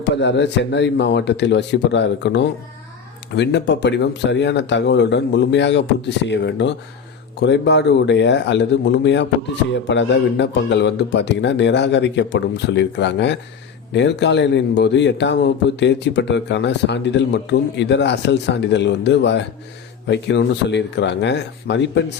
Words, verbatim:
விண்ணப்பதாரர் சென்னை மாவட்டத்தில் வசிப்பவராக இருக்கணும். விண்ணப்ப படிவம் சரியான தகவலுடன் முழுமையாக பூர்த்தி செய்ய வேண்டும். குறைபாடு உடைய அல்லது முழுமையாக பூர்த்தி செய்யப்படாத விண்ணப்பங்கள் வந்து பார்த்திங்கன்னா நிராகரிக்கப்படும் சொல்லியிருக்கிறாங்க. நேர்காணலின் போது எட்டாம் வகுப்பு தேர்ச்சி பெற்றதற்கான சான்றிதழ் மற்றும் இதர அசல் சான்றிதழ் வந்து வ வைக்கணும்னு சொல்லியிருக்கிறாங்க. மதிப்பெண்